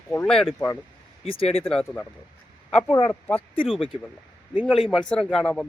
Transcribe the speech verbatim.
കൊള്ളയടിപ്പാണ് ഈ സ്റ്റേഡിയത്തിനകത്ത് നടന്നത്. അപ്പോഴാണ് പത്ത് രൂപയ്ക്ക് വെള്ളം. നിങ്ങൾ ഈ മത്സരം കാണാൻ വന്ന